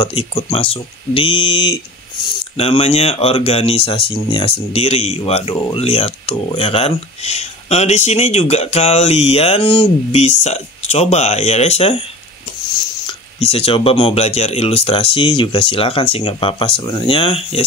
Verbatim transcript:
ikut masuk di namanya organisasinya sendiri. Waduh, lihat tuh ya kan. Nah, di sini juga kalian bisa coba ya guys ya. Bisa coba mau belajar ilustrasi juga silakan sih, nggak apa-apa sebenarnya ya.